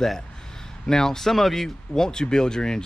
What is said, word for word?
that. Now, some of you want to build your engine.